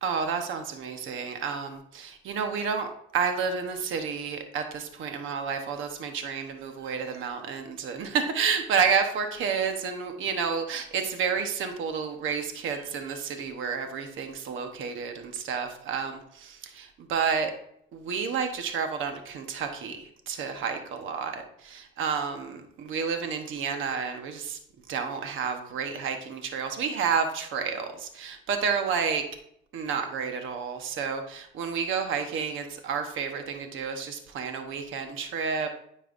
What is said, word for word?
Oh, that sounds amazing. Um, you know, we don't I live in the city at this point in my life, although it's my dream to move away to the mountains and but I got four kids and you know, it's very simple to raise kids in the city where everything's located and stuff. Um, but we like to travel down to Kentucky to hike a lot. Um, we live in Indiana and we just don't have great hiking trails. We have trails, but they're like not great at all. So when we go hiking, it's our favorite thing to do is just plan a weekend trip,